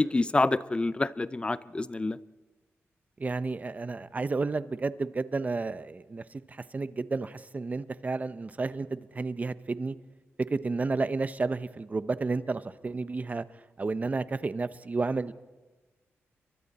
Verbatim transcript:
فيك يساعدك في الرحلة دي معاك بإذن الله. يعني أ أنا عايز أقول لك بجد، بجد أنا نفسيتي اتحسنت جدًا، وحاسس إن أنت فعلًا النصايح اللي أنت اديتهاني دي هتفيدني، فكرة إن أنا ألاقي ناس شبهي في الجروبات اللي أنت نصحتني بيها، أو إن أنا أكافئ نفسي وأعمل